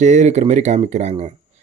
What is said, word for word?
இருக்கிற மாதிரி காமிக்கிறாங்க.